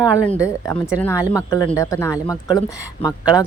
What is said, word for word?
ആളുണ്ട്. അമ്മച്ചന് നാല് മക്കളുണ്ട്. അപ്പോൾ നാല് മക്കളും മക്കളെ